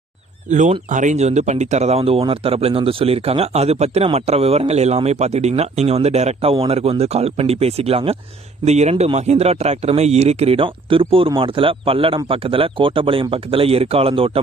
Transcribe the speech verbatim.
Loan arrange வந்து பண்ணி தரதா வந்து ஓனர் தரப்புலேருந்து வந்து சொல்லியிருக்காங்க. அது பற்றின மற்ற விவரங்கள் எல்லாமே பார்த்துக்கிட்டிங்கன்னா நீங்கள் வந்து டைரெக்டாக ஓனருக்கு வந்து கால் பண்ணி பேசிக்கலாங்க. இந்த இரண்டு மஹிந்திரா டிராக்டருமே இருக்கிற இடம் திருப்பூர் மாவட்டத்தில் பல்லடம் பக்கத்தில் கோட்டபாளையம் பக்கத்தில் எருக்காலந்தோட்டம்